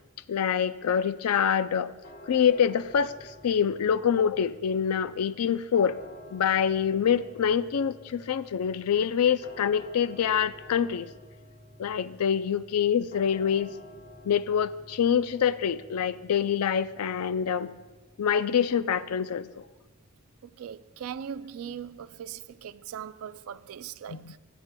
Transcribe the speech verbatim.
Like uh, Richard uh, created the first steam locomotive in uh, eighteen oh four. By mid nineteenth century, railways connected their countries. Like the U K's railways network changed the trade, like daily life and um, migration patterns also. Okay, can you give a specific example for this? Like,